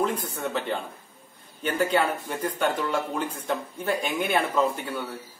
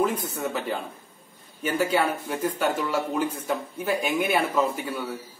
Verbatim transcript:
Cooling സിസ്റ്റത്തെ പറ്റിയാണ്. എന്തൊക്കെയാണ് വ്യത്യസ്ത തരത്തിലുള്ള കൂളിംഗ് സിസ്റ്റം, ഇവ എങ്ങനെയാണ് പ്രവർത്തിക്കുന്നത്,